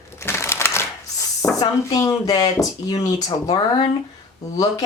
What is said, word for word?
something that you need to learn, look